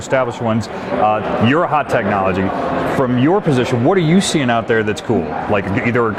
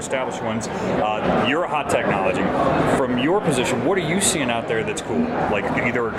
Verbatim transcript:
Established ones. Uh, you're a hot technology. From your position, what are you seeing out there that's cool? Like either